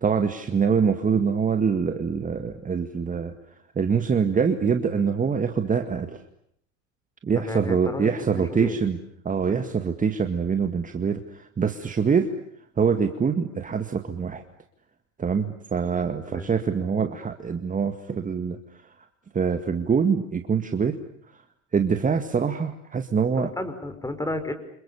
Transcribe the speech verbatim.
طبعا الشناوي المفروض ان هو ال ال ال الموسم الجاي يبدأ ان هو ياخد ده اقل، يحصل تمام، رو- يحصل يحصل روتيشن. روتيشن اه يحصل روتيشن ما بينه وبين شوبير، بس شوبير هو اللي يكون الحارس رقم واحد. تمام. ف... فشايف ان هو الأحق ان هو في ال... في, في الجون يكون شوبير. الدفاع الصراحة حاسس ان طب هو. استنى، طب انت رايك ايه